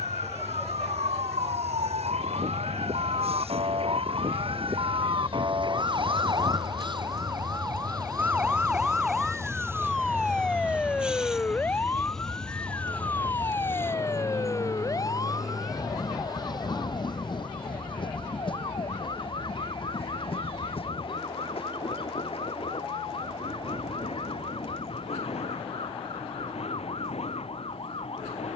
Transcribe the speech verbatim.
(no speech)